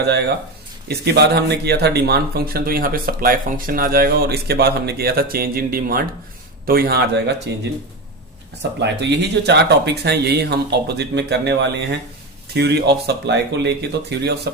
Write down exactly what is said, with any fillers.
जाएगा। इसके बाद हमने किया था डिमांड फंक्शन, तो यहाँ पे सप्लाई फंक्शन आ जाएगा। और इसके बाद हमने किया था चेंज इन डिमांड, तो यहाँ आ जाएगा चेंज इन सप्लाई। तो यही जो चार टॉपिक्स हैं यही हम ऑपोजिट में करने वाले हैं थ्योरी ऑफ सप्लाई को लेके। तो थ्योरी ऑफ